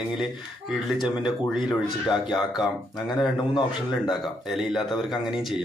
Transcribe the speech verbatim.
അല്ലെങ്കിൽ ഇഡ്ഡലി ചെമ്പിന്റെ കുഴിയിൽ ഒഴിച്ചിട്ടാക്കി ആക്കാം. അങ്ങനെ രണ്ട് മൂന്ന് ഓപ്ഷനിൽ ഉണ്ടാക്കാം. ഇലയില്ലാത്തവർക്ക് അങ്ങനെയും ചെയ്യാം.